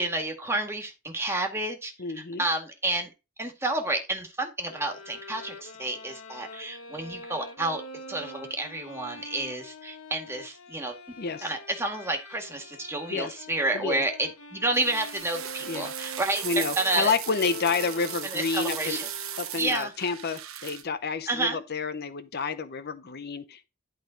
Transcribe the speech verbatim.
you know, your corned beef and cabbage, Mhm. um, and and celebrate. And the fun thing about Saint Patrick's Day is that when you go out, it's sort of like everyone is in this, you know, Yes. kinda it's almost like Christmas, this jovial Yes, spirit it is. where it you don't even have to know the Yeah, people, right? I They're know. I gonna like when they dye the river in this green up in celebration. up in, uh, Yeah. Tampa. They dye I used to live Uh-huh. up there, and they would dye the river green.